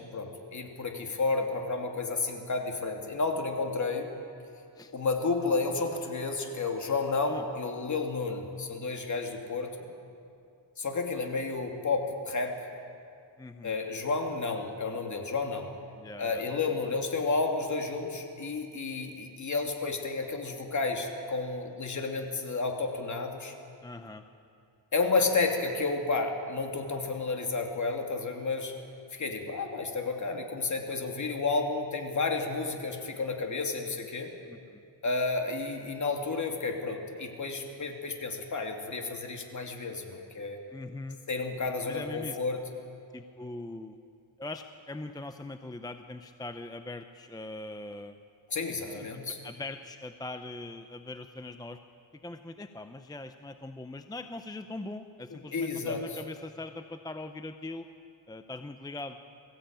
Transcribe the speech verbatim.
pronto, ir por aqui fora, procurar uma coisa assim um bocado diferente. E na altura encontrei uma dupla, eles são portugueses, que é o João Não e o Lil Nuno, são dois gajos do Porto, só que aquilo é meio pop, rap. Uhum. Uh, João Não, é o nome dele, João Não. Yeah. Uh, e Lil Nuno, eles têm um álbum, os dois juntos, e, e, e eles depois têm aqueles vocais com ligeiramente autotunados. Uhum. É uma estética que eu, pá, não estou tão familiarizado com ela, estás a ver? Mas fiquei tipo, ah, pá, isto é bacana, e comecei depois a ouvir, e o álbum tem várias músicas que ficam na cabeça e não sei o quê. Uh, e, e na altura eu fiquei, pronto, e depois, depois pensas, pá, eu deveria fazer isto mais vezes, não? Que é uhum. ter um bocado a zona de conforto. Tipo, eu acho que é muito a nossa mentalidade e temos de estar abertos a... Sim, exatamente. Abertos a estar a ver as cenas novas. Ficamos muito, epá, mas já isto não é tão bom, mas não é que não seja tão bom, é simplesmente não estás na cabeça certa para estar a ouvir aquilo, uh, estás muito ligado